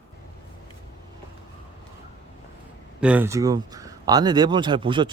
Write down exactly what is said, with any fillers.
네, 지금 안에 내부는 잘 보셨죠?